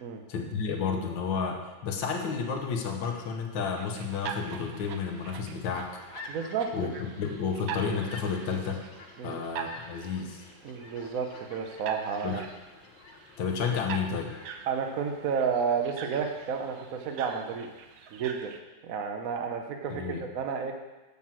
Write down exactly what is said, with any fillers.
إمم. تتضايق برضه إن هو بس عارف اللي برضه بيصبّرك شوية إن أنت الموسم ده واخد بطولتين من المنافس بتاعك، بالضبط. وفي وفي الطريق إنك تاخد التالتة، إمم. فلذيذ. إمم، بالضبط كده الصراحة. أنت بتشجّع مين طيب؟ أنا كنت لسه جاي لك في الكلام، أنا كنت باشجّع مدريد جدًا، يعني أنا أنا الفكرة فكرة إن أنا إيه